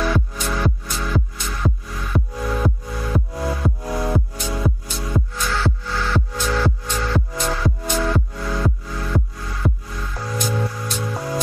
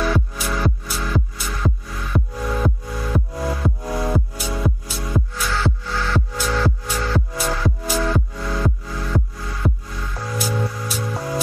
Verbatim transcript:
(no speech)